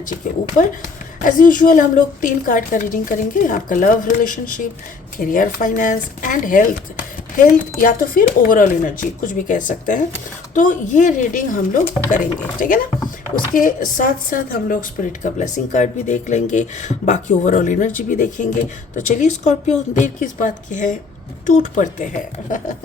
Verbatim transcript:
के ऊपर as usual हम लोग तीन कार्ड का रीडिंग करेंगे। आपका love, relationship, career, finance and health. Health या तो फिर ओवरऑल एनर्जी, कुछ भी कह सकते हैं। तो ये रीडिंग हम लोग करेंगे, ठीक है ना। उसके साथ साथ हम लोग स्पिरिट का ब्लेसिंग कार्ड भी देख लेंगे, बाकी ओवरऑल एनर्जी भी देखेंगे। तो चलिए स्कॉर्पियो, देर किस बात की है, टूट पड़ते हैं।